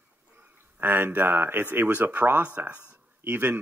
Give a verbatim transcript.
And uh, it, it was a process. Even